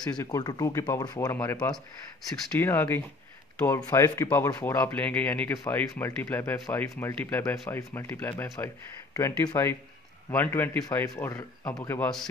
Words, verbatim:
Is equal to to की power four हमारे पास sixteen आ गई। तो फाइव की पावर फोर आप लेंगे यानी कि five multiply by five multiply by five multiply by five twenty five one twenty five और आपके पास